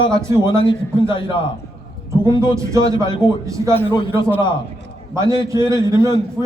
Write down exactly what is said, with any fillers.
같이 원한이 깊은 자이라. 조금도 주저하지 말고 이 시간으로 일어서라. 만일 기회를 잃으면 후회